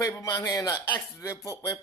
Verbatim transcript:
paper in my hand, I accidentally put my